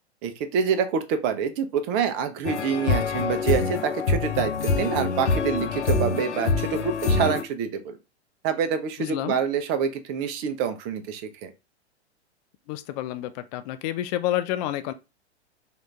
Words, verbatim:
এক্ষেত্রে যেটা করতে পারে যে প্রথম এ আগ্রহী যিনি আছেন বা যে আছে তাকে ছোট দায়িত্ব দিন আর বাকিদের লিখিতভাবে বা ছোট গ্রুপে সারাংশ দিতে বলুন। ধাপে, ধাপে সুযোগ বুঝলাম। বাড়লে সবাই কিন্তু নিশ্চিন্তে অংশ নিতে শেখে। বুঝতে পারলাম ব্যাপারটা। আপনাকে এই বিষয়ে বলার জন্য অনেক, অনেক